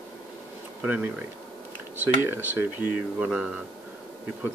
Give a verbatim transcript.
But anyway, so yeah, so if you wanna, you put